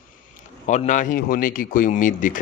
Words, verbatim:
और ना ही होने की कोई उम्मीद दिख